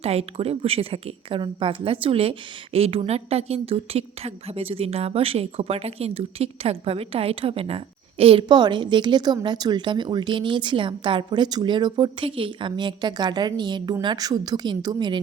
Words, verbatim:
Tight করে বসে থাকে, কারণ পাতলা চুলে এই ডোনাটটা কিন্তু ঠিকঠাকভাবে যদি না বসে খোপাটা কিন্তু ঠিকঠাকভাবে টাইট হবে না। এরপরে দেখলে তোমরা চুলটা আমি উল্টিয়ে নিয়েছিলাম, তারপরে চুলের ওপর থেকেই আমি একটা গার্ডার নিয়ে ডোনাট শুদ্ধ কিন্তু মেরে